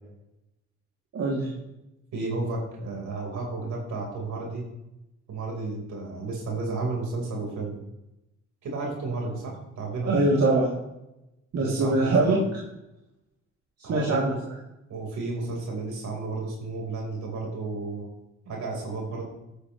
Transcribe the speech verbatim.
قول لي. في هوفك آه، او هافوك ده بتاع توم هاردي. توم هاردي ت- لسه نازل عامل مسلسل وفيلم. كده عارف توم هاردي صح، بتاع فينوم. ايوه طبعا. بس لسه عامل فيلم. هافوك سمعتش اه. عنه صح. وفي مسلسل اللي لسه عامله برضه اسمه بلاند، ده برضه حاجة عصابات برضه.